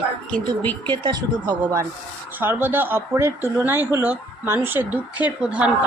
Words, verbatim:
কিন্তু বিক্রেতা শুধু ভগবান। সর্বদা অপরের তুলনাই হলো মানুষের দুঃখের প্রধান কারণ।